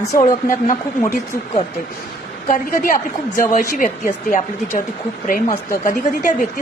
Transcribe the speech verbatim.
माणसं ओळखण्यात ना खूप मोठी चूक करते. कधी कधी आपली खूप जवळची व्यक्ती असते, आपलं तिच्यावरती खूप प्रेम असतं, कधी कधी त्या व्यक्ती